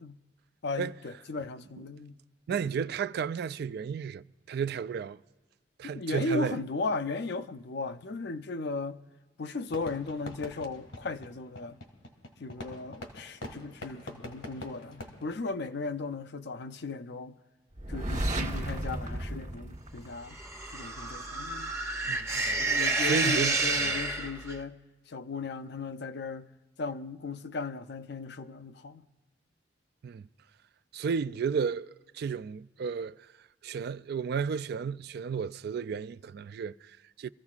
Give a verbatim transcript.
嗯，啊，哎，对，基本上从那你觉得他干不下去的原因是什么？他觉得太无聊，他觉得原因有很太累。多啊，原因有很多啊，就是这个不是所有人都能接受快节奏的这个这个这个这个工作的，不是说每个人都能说早上七点钟就离开家，晚上十点钟回家这种工作强度。尤尤其有所以你觉得，些尤其一些小姑娘，她们在这儿在我们公司干了两三天就受不了就跑了。嗯，所以你觉得这种呃选我们刚才说选选择裸辞的原因可能是。